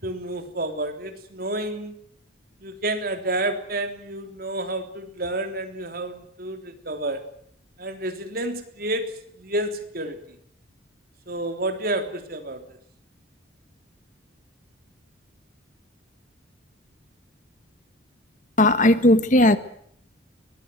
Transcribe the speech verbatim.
to move forward. It's knowing you can adapt and you know how to learn and you how to recover. And resilience creates real security. So, what do you have to say about this? Uh, I totally agree.